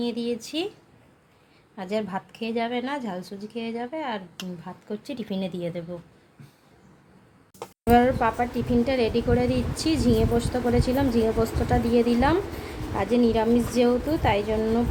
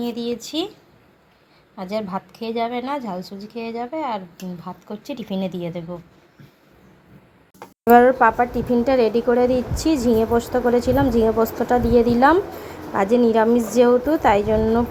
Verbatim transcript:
নিয়ে দিয়েছি। আজ আর ভাত খেয়ে যাবে না, ঝাল সুজি খেয়ে যাবে, আর ভাত করছি টিফিনে দিয়ে দেবো। এবার পাপার টিফিনটা রেডি করে দিচ্ছি। ঝিঙে পোস্ত করেছিলাম, ঝিঙে পোস্তটা দিয়ে দিলাম। আজ নিরামিষ যেহেতু, তাই জন্য